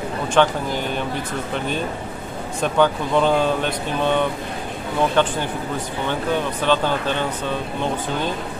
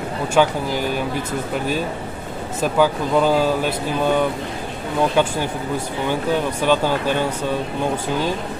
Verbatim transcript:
очаквания и амбиции от преди. Все пак отбора на Левски има много качествени футболисти в момента. В средата на терена са много силни.